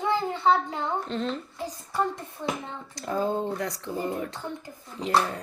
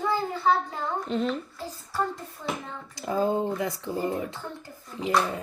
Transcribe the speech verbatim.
not even hard now. Mm-hmm. It's comfortable now. Oh, that's good. Comfortable. Yeah.